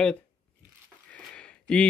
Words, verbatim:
И